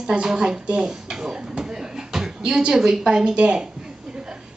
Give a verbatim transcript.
スタジオ入って YouTube いっぱい見て